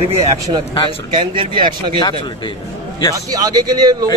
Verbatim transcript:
भी action, can there be action against that? Yes. आगे के लिए लोगों